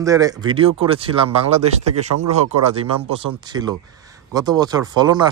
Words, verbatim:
video করেছিলাম বাংলাদেশ থেকে সংগ্রহ করা যে ইমাম পছন্দ ছিল গত বছর ফলন